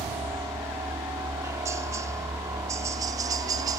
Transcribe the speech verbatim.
(no speech)